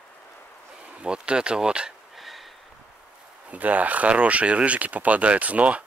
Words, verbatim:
Вот это вот. Да, хорошие рыжики попадаются, но